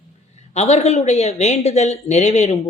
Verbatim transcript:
அவர்களுடைய வேண்டுதல் நிறைவேறும்